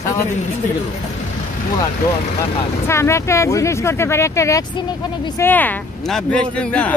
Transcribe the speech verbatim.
আমরা একটা জিনিস করতে পারি, একটা ভ্যাকসিন এখানে বিষয়ে না